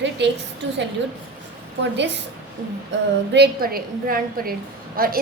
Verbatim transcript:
It takes to salute for this uh, great parade, grand parade. और